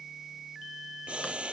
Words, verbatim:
(no speech)